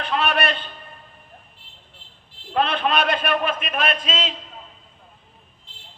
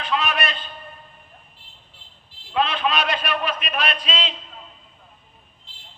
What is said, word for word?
সমাবেশ গণসমাবেশে উপস্থিত হয়েছি।